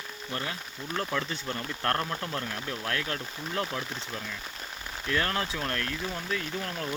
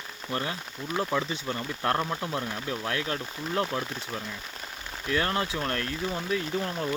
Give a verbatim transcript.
பாருங்கள் ஃபுல்லாக படுத்துச்சு பாருங்கள். அப்படியே தர மட்டும் பாருங்கள், அப்படியே வயக்காடு ஃபுல்லாக படுத்துருச்சு பாருங்கள். இது என்னென்னா வச்சுக்கோங்களேன், இது வந்து இதுவும் நம்ம